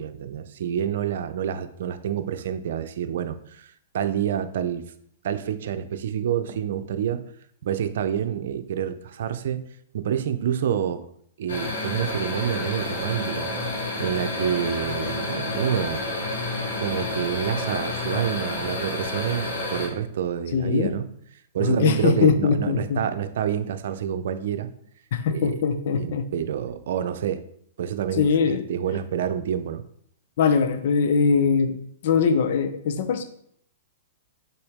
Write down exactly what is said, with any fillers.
¿entendés? Si bien no, la, no, las, no las tengo presente a decir, bueno, tal día, tal, tal fecha en específico, sí me gustaría, me parece que está bien eh, querer casarse, me parece incluso eh, tener una ceremonia medio romántica en la que uno como que enlaza su alma a la otra persona por el resto de la vida, Sí. ¿no? Por eso también creo que no, no, no está, no está bien casarse con cualquiera, eh, pero, o no sé, por eso también es, es- Sí, es bueno esperar un tiempo, ¿no? vale, vale. Eh, Rodrigo, eh, esta persona,